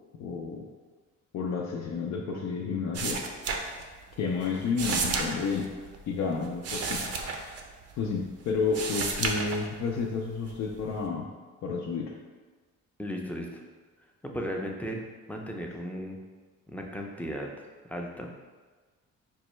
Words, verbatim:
o volverse si no de por sí el gimnasio quema eso y no y gana. Pues sí, pero ¿qué recetas usa usted para, para subir? Listo, listo. No, pues realmente mantener un- una cantidad alta